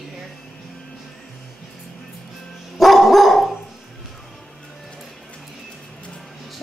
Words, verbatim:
here.